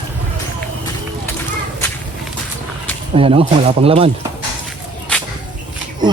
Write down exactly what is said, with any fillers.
Ayan o, wala pang laman.